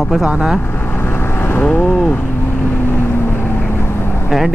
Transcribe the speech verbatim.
Apa sana? Oh. And